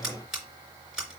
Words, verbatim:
(no speech)